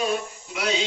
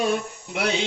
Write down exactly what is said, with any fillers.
भाई